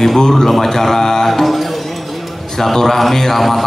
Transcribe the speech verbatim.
Libur dalam acara silaturahmi rahmat